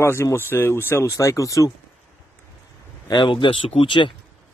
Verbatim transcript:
Nalazimo se u selu Stajkovcu. Evo gdje su kuće.